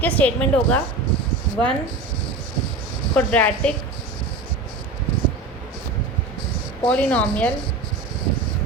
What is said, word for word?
क्या स्टेटमेंट होगा, one quadratic polynomial